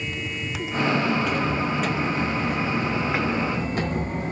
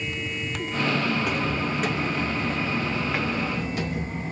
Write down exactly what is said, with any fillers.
(no speech)